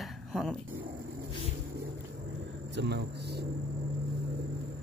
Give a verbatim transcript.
Hold on. It's a mouse.